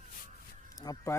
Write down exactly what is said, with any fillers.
அப்போ